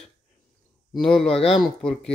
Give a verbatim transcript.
no lo hagamos porque